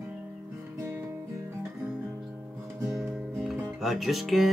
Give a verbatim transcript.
I just can't